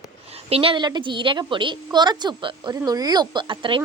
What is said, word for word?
പിന്നെ അതിലോട്ട് ജീരകപ്പൊടി, കുറച്ചുപ്പ്, ഒരു നുള്ളുപ്പ്, അത്രയും